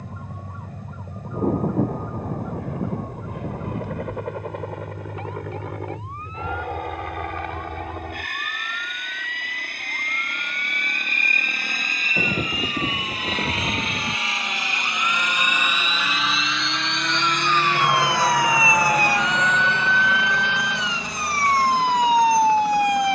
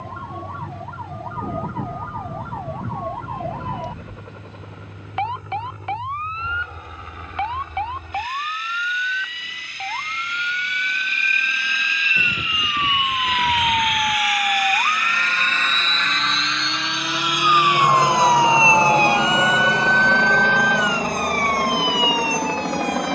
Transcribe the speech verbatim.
(no speech)